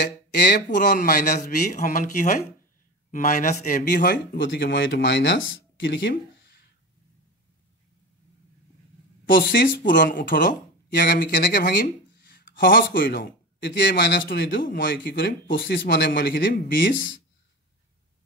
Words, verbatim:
a পূরণ minus b সমান কি হয় মাইনাস ab হয় গতিকে মই এটো মাইনাস কি লিখিম পঁচিশ পূরণ ওঠৰ ইয়াক আমি কেনেকে ভাঙিম সহজ কৰি লওঁ এতিয়া এই মাইনাসটো নিদু মই কি কৰিম পঁচিশ মানে মই লিখি দিম বিশ